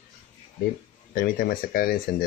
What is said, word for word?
Bien, permítame sacar el encendedor.